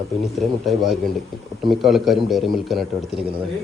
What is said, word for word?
അപ്പോൾ ഇനി ഇത്രയും മിഠായി ബാഗുണ്ട്. ഒട്ടുമിക്ക ആൾക്കാരും ഡയറി മിൽക്കാനായിട്ട് എടുത്തിരിക്കുന്നത്.